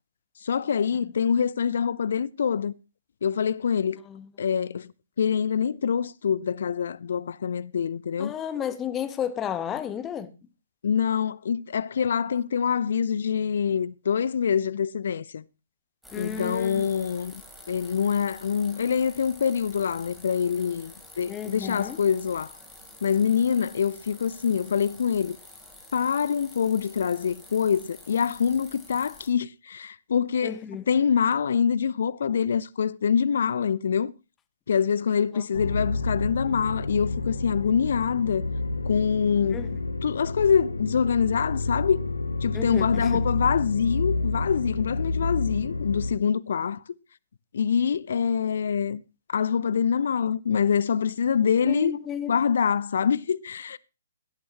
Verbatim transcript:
Só que aí tem o restante da roupa dele toda. Eu falei com ele, é, que ele ainda nem trouxe tudo da casa, do apartamento dele, entendeu? Ah, mas ninguém foi pra lá ainda? Não, en- é porque lá tem que ter um aviso de dois meses de antecedência. Hum, Então, ele não é, não- ele ainda tem um período lá, né, pra ele de- deixar as uhum. coisas lá. Mas, menina, eu fico assim, eu falei com ele, pare um pouco de trazer coisa e arrume o que tá aqui. Porque Uhum. tem mala ainda de roupa dele, as coisas dentro de mala, entendeu? Que às vezes quando ele precisa, ele vai buscar dentro da mala. E eu fico assim, agoniada com Uhum. tu- as coisas desorganizadas, sabe? Tipo, tem um Uhum. guarda-roupa vazio, vazio, completamente vazio, do segundo quarto. E é, as roupas dele na mala. Mas aí só precisa dele Meu Deus. guardar, sabe?